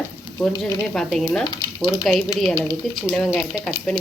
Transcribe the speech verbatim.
பொரிஞ்சதுமே பார்த்தீங்கன்னா ஒரு கைப்பிடி அளவுக்கு சின்ன வெங்காயத்தை கட் பண்ணி